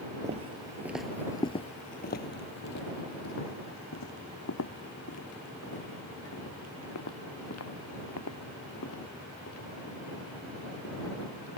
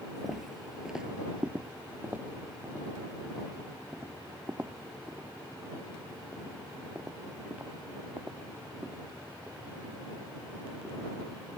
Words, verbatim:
(no speech)